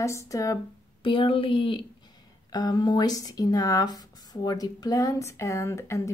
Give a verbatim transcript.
Just uh, barely uh, moist enough for the plants and and the